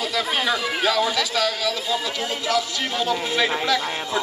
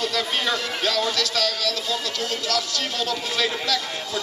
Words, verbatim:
vier. Ja, hoort is daar aan de voorkant honderdachtzien op de tweede plek.